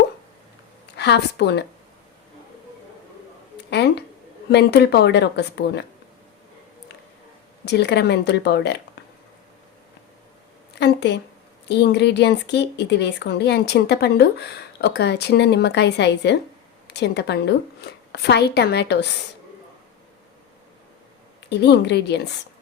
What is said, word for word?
Half spoon and మెంతుల powder ఒక spoon, జీలకర్ర మెంతుల పౌడర్, అంతే. ఈ ఇంగ్రీడియంట్స్కి ఇది వేసుకోండి. అండ్ చింతపండు ఒక చిన్న నిమ్మకాయ సైజు చింతపండు, ఫైవ్ టమాటోస్. ఇవి ఇంగ్రీడియంట్స్.